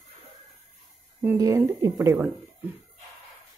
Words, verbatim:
இங்கேருந்து இப்படி ஒன்று